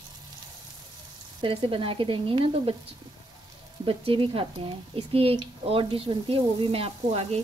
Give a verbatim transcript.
इस तरह से बना के देंगे ना तो बच्चे बच्चे भी खाते हैं। इसकी एक और डिश बनती है, वो भी मैं आपको आगे